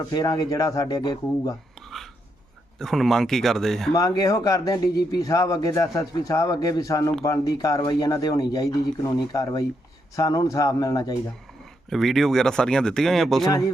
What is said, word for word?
ਫੇਰਾਂਗੇ ਜਿਹੜਾ ਸਾਡੇ ਅੱਗੇ ਕਹੂਗਾ। ਤੇ ਹੁਣ ਮੰਗ ਕੀ ਕਰਦੇ ਜੀ? ਮੰਗ ਇਹੋ ਕਰਦੇ ਆ ਡੀ ਜੀ ਪੀ ਸਾਹਿਬ ਅੱਗੇ, ਐਸ ਐਸ ਪੀ ਸਾਹਿਬ ਅੱਗੇ ਵੀ ਸਾਨੂੰ ਬਣਦੀ ਕਾਰਵਾਈ ਇਹਨਾਂ ਤੇ ਹੋਣੀ ਚਾਹੀਦੀ ਜੀ, ਕਾਨੂੰਨੀ ਕਾਰਵਾਈ, ਸਾਨੂੰ ਇਨਸਾਫ ਮਿਲਣਾ ਚਾਹੀਦਾ। ਵੀਡੀਓ ਵਗੈਰਾ ਸਾਰੀਆਂ ਦਿੱਤੀਆਂ ਹੋਈਆਂ ਪੁਲਿਸ ਨੂੰ?